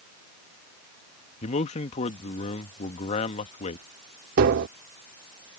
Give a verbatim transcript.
He motioned towards the room where Graham must wait.